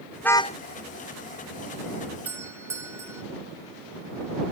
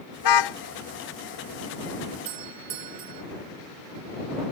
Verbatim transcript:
(no speech)